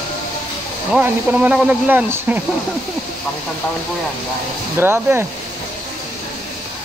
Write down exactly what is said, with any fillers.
Oh, hindi pa naman ako nag-lunch. Pang isang taon po yan, guys. Grabe.